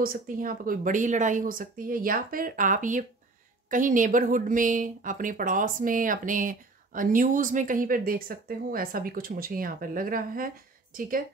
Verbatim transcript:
हो सकती है, यहाँ पर कोई बड़ी लड़ाई हो सकती है, या फिर आप ये कहीं नेबरहुड में, अपने पड़ोस में, अपने न्यूज़ में कहीं पर देख सकते हो, ऐसा भी कुछ मुझे यहाँ पर लग रहा है। ठीक है,